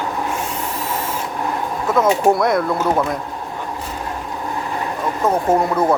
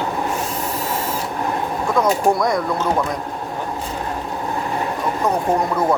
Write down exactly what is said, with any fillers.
ก็ต้องเอาโครงไว้ลงมาดูก่อนไหมต้องเอาโครงลงมาดูก่อน